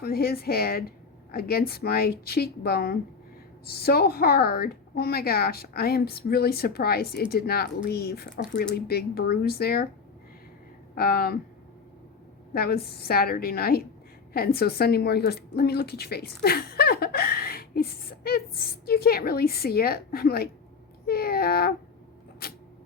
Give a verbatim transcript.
of his head against my cheekbone so hard. Oh my gosh, I am really surprised it did not leave a really big bruise there. Um, that was Saturday night. And so Sunday morning he goes, let me look at your face. He's, it's, you can't really see it. I'm like, yeah.